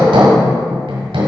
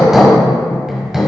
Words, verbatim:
(no speech)